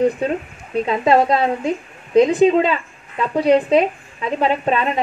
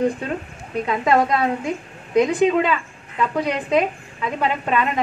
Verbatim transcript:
చూస్తున్నారు, మీకు అంత అవగాహన ఉంది, తెలిసి కూడా తప్పు చేస్తే అది మనకు ప్రాణ